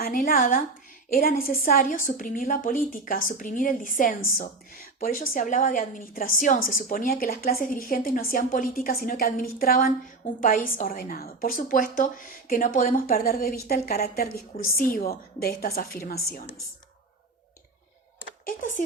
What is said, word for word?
anhelada, era necesario suprimir la política, suprimir el disenso. Por ello se hablaba de administración, se suponía que las clases dirigentes no hacían política, sino que administraban un país ordenado. Por supuesto que no podemos perder de vista el carácter discursivo de estas afirmaciones. Estas